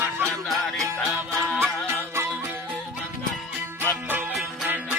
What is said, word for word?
(no speech)